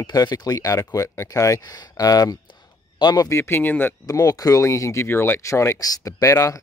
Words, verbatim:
perfectly adequate, okay? Um, I'm of the opinion that the more cooling you can give your electronics, the better.